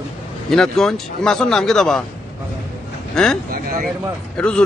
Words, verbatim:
ইনাতগঞ্জ। এই মাছের নাম কি দাবা? হ্যাঁ, একটু